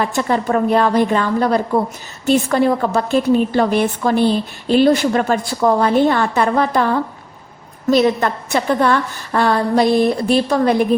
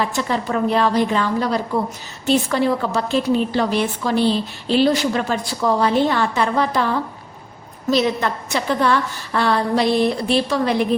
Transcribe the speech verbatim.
పచ్చకర్పూరం యాభై గ్రాముల వరకు తీసుకొని ఒక బకెట్ నీటిలో వేసుకొని ఇల్లు శుభ్రపరచుకోవాలి. ఆ తర్వాత మీరు చక్కగా మరి దీపం వెలిగి